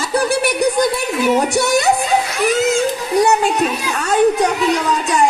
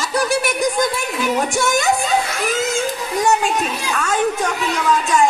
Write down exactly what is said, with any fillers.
Can you make this event more joyous? Mm, let me think. Are you talking about joyous?